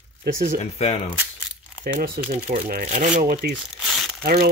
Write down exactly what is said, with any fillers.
This is and Thanos. Thanos is in Fortnite. I don't know what these. I don't know.